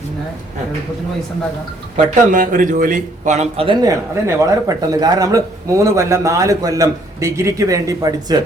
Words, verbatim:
പിന്നെ എളുപ്പത്തിന് പൈസ ഉണ്ടാക്കാം, പെട്ടെന്ന് ഒരു ജോലി പണം, അത് തന്നെയാണ്. അത് തന്നെ വളരെ പെട്ടെന്ന്. കാരണം നമ്മൾ മൂന്ന് കൊല്ലം നാല് കൊല്ലം ഡിഗ്രിക്ക് വേണ്ടി പഠിച്ച്